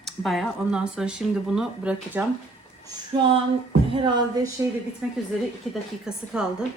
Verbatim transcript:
Bayağı. Ondan sonra şimdi bunu bırakacağım. Şu an herhalde şeyde bitmek üzere, iki dakikası kaldı.